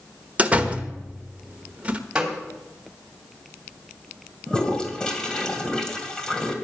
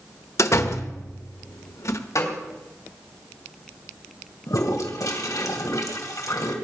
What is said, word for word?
(no speech)